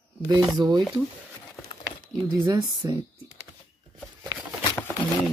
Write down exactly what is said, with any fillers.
dezoito e o dezessete.